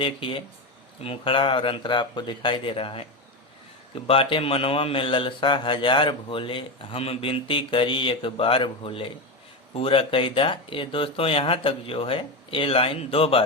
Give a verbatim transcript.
देखिए मुखड़ा और अंतरा आपको दिखाई दे रहा है कि बाटे मनवा में ललसा हजार भोले, हम विनती करी एक बार भोले, पूरा कैदा। ये दोस्तों यहाँ तक जो है ये लाइन दो बार